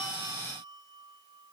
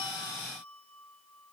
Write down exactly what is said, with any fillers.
(no speech)